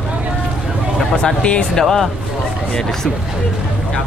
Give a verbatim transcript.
Dapat sate sedap lah. Ni ada sup.